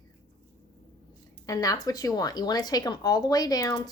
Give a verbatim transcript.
And that's what you want. You want to take them all the way down